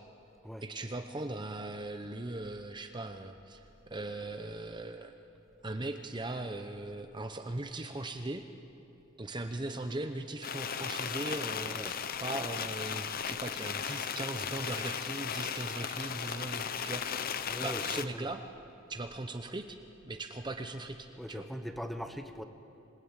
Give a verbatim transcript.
Ouais. Et que tu vas prendre un, le, euh, je sais pas, un, euh, un mec qui a euh, un, un multi-franchisé, donc c'est un business angel multi-franchisé euh, par, euh, je sais pas, qui a dix, quinze, vingt Burger King, dix, quinze, vingt King, tu vois. Bah, Ouais, ce mec-là, tu vas prendre son fric, mais tu prends pas que son fric. ouais, tu vas prendre des parts de marché qui pourraient